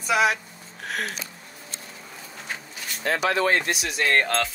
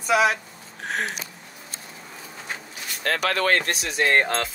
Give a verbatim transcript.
Side. And by the way, this is a uh,